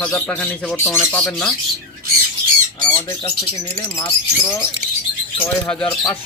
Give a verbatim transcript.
হাজার টাকা নিচে বর্তমানে পাবেন না। আর আমাদের কাছ থেকে নিলে মাত্র ছয় হাজার পাঁচশো